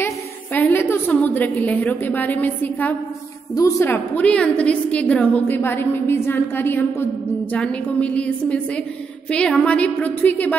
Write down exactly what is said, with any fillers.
पहले तो समुद्र की लहरों के बारे में सीखा, दूसरा पूरे अंतरिक्ष के ग्रहों के बारे में भी जानकारी हमको जानने को मिली इसमें से, फिर हमारी पृथ्वी के बारे